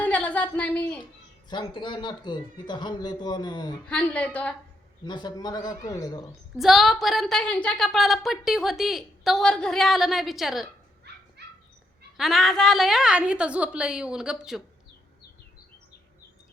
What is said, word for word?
धंद्याला जात नाही मी. सांगते काय नाटक इथं हाणलंय तो आणि हाणलंय तो नशात मला काय कळलं तो. जोपर्यंत ह्यांच्या कपाळाला पट्टी होती तोवर घरी आलं नाही बिचार आणि आज आलं या आणि इथं झोपलं येऊन गपचूप.